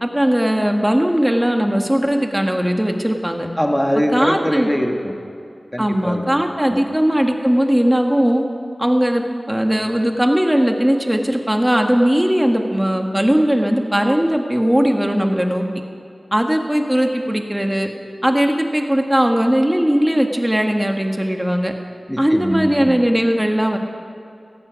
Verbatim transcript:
அப்புறம் அங்க பலூன்கள்லாம் நம்ம சுடுறதுக்கான ஒரு இது வச்சிருப்பாங்க. ஆமா. அப்ப அது காத்து கடற்கரையில இருக்கும். கண்டிப்பா ஆமா. இருக்கும். காத்து அதிகமா அடிக்கும்போது என்னாகும், அவங்க அத அத அது கம்பிகள்ல திணிச்சு வச்சிருப்பாங்க. அத மீறி அந்த ம பலூன்கள் வந்து பறந்து அப்படியே ஓடி வரும் நம்மள நோக்கி. அத போய் துரத்தி பிடிக்கிறது. அத எடுத்துட்டு போய் குடுத்தா அவங்க வந்து, "இல்ல நீங்களே வச்சு விளையாடுங்க" அப்படின்னு சொல்லிடுவாங்க. அந்த நிச்சயமா, மாதிரியான நிச்சயமா. நினைவுகள்லாம்